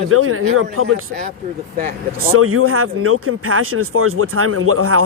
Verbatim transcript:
civilian and you're a public after the fact. That's so you have no compassion as far as what time and what how